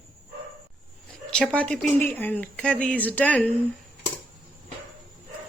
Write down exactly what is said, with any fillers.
Chapati pindi and curry is done.